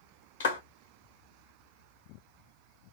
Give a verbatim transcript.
(no speech)